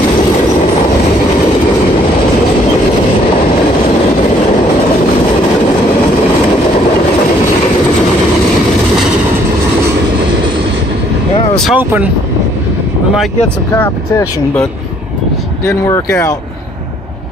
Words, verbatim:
I was hoping we might get some competition, but didn't work out.